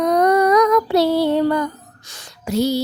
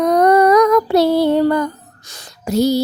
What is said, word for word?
ప్రేమ ప్రేమ